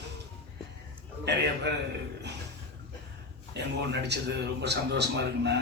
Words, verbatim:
நிறைய பேர் எங்கள் ஊர் நடித்தது ரொம்ப சந்தோஷமாக இருக்குண்ணா.